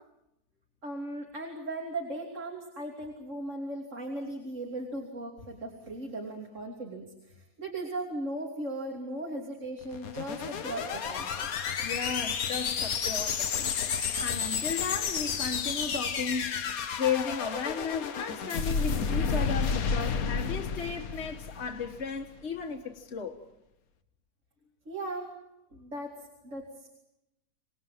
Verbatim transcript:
Um, and when the day comes, I think women will finally be able to work with the freedom and confidence. They deserve no fear, no hesitation, just a pure potential. Yeah, just a pure potential. And until then, we continue talking, raising awareness, and standing with each other because every step makes a difference, even if it's slow. Yeah, that's that's